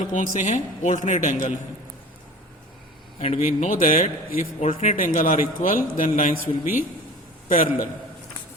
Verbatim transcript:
कौन से हैं? ऑल्टरनेट एंगल हैं। And we know that if alternate angle are equal then lines will be parallel.